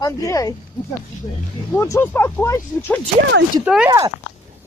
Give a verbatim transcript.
Андрей, лучше успокойся, вы что делаете-то, э?